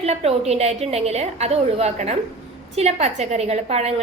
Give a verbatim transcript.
Protein diet ഉണ്ടെങ്കിൽ അത് ഒഴിവാക്കണം. ചില പച്ചക്കറികൾ, പഴങ്ങൾ